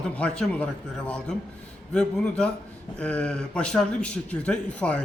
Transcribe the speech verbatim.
Hakem olarak görev aldım ve bunu da e, başarılı bir şekilde ifa ettim.